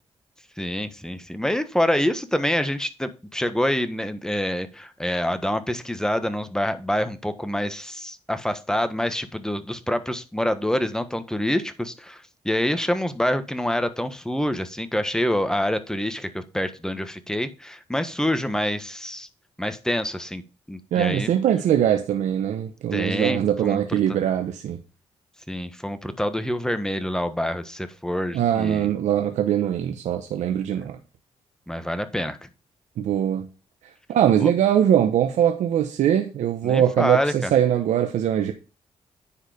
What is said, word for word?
Sim, sim, sim. Mas fora isso, também a gente te- chegou aí, né, é, é, a dar uma pesquisada nos ba- bairros um pouco mais afastados, mais tipo do- dos próprios moradores, não tão turísticos. E aí achamos uns bairros que não era tão sujo, assim, que eu achei o- a área turística que eu, perto de onde eu fiquei, mais sujo, mais, mais tenso, assim. E É, mas aí tem partes legais também, né? Pelo menos dá, tem, dá pra dar uma fomos pro, ta- equilibrada, assim. sim, fomos pro tal do Rio Vermelho lá, o bairro, se você for, Ah, e, não, lá eu não acabei não indo, só, só lembro de nome. mas vale a pena. Boa. Ah, mas Ô, legal, João. Bom falar com você. Eu nem vou acabar fale, cara. saindo agora fazer uma